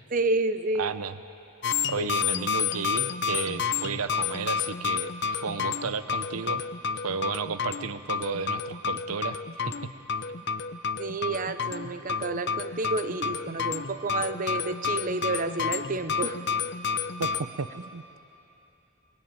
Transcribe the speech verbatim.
Sí, sí. Ana, oye, me tengo que ir, que voy a ir a comer, así que fue un gusto hablar contigo. Fue bueno compartir un poco de nuestras culturas. Sí, Adson, me encantó hablar contigo y, y conocer un poco más de, de Chile y de Brasil al tiempo.